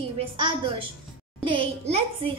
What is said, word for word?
mysterious others. Today, let's see